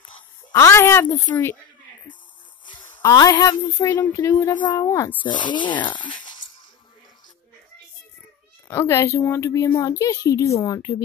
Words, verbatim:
I have the free. I have the freedom to do whatever I want. So yeah. Okay, so want to be a mod? Yes, you do want to be.